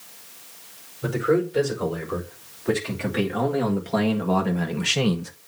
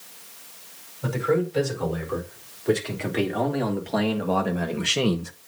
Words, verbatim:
With the crude physical labor, which can compete only on the plane of automatic machines,